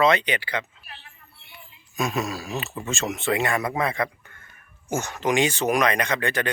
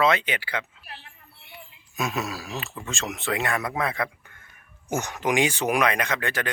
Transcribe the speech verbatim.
ร้อยเอ็ดครับอือหือคุณผู้ชมสวยงามมากๆครับอู้ตรงนี้สูงหน่อยนะครับเดี๋ยวจะเดิน